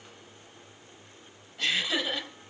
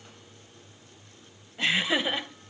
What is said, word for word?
(no speech)